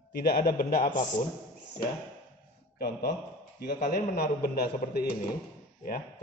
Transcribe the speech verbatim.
tidak ada benda apapun, ya. Contoh, jika kalian menaruh benda seperti ini, ya,